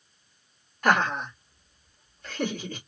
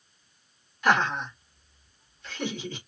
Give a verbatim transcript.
Hahaha.